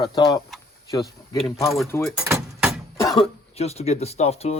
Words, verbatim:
Top, just getting power to it just to get the stuff to it.